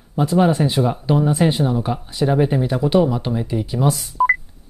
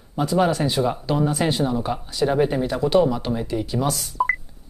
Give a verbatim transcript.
松原選手がどんな選手なのか調べてみたことをまとめていきます。